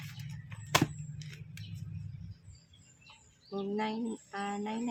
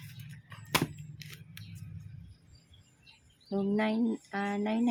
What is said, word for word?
nine uh, nine